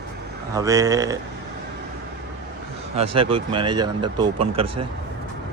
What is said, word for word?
હવે હશે કોઈક મેનેજર અંદર તો ઓપન કરશે.